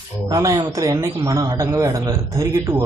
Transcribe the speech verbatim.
பிராணாயாமத்தில் என்றைக்கும் மனம் அடங்கவே அடங்காது, தெறிக்கிட்டு